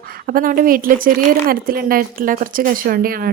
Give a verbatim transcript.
അപ്പോൾ നമ്മുടെ വീട്ടിൽ ചെറിയൊരു മരത്തിലുണ്ടായിട്ടുള്ള കുറച്ച് കശുവണ്ടിയാണ്